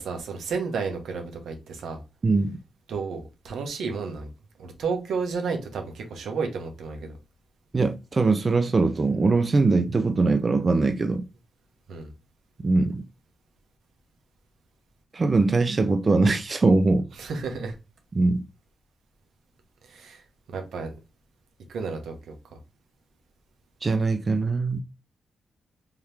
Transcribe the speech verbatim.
さ、その仙台のクラブとか行ってさ、うん。どう楽しいもんなん？俺東京じゃないと多分結構しょぼいと思ってもいいけど。いや、多分それはそうだと思う。俺も仙台行ったことないからわかんないけど。うん。うん。多分大したことはないと思う。うん。まあやっぱ行くなら東京か。じゃないかな。